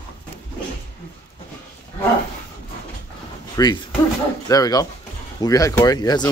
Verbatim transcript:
Breathe. There we go. Move your head, Corey. Your head's in